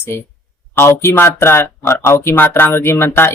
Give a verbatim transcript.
से। औ की मात्रा, और औ की मात्रा अंग्रेजी में बनता है